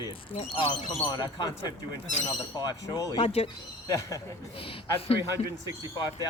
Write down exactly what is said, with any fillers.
Yep. Oh, come on, I can't tempt you in for another five, surely. Budget. At three hundred sixty-five thousand